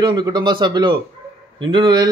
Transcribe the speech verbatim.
మీ కుటుంబ సభ్యులు నిండు